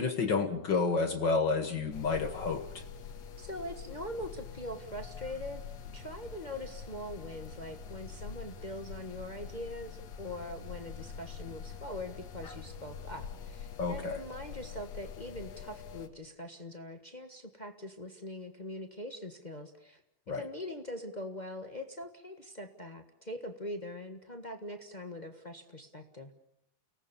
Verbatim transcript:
if they don't go as well as you might have hoped. So it's normal to feel frustrated. Try to notice small wins, like when someone builds on your ideas or when a discussion moves forward because you spoke up. Okay. And remind yourself that even tough group discussions are a chance to practice listening and communication skills. If right. a meeting doesn't go well, it's okay to step back, take a breather, and come back next time with a fresh perspective.